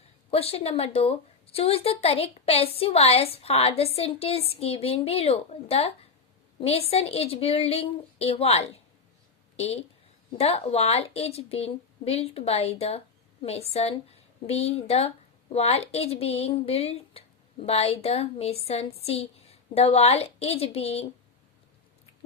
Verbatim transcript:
Question number two. Choose the correct passive voice for the sentence given below. The mason is building a wall. A. The wall is being built by the mason. B. The wall is being built by the mason. C. The wall is being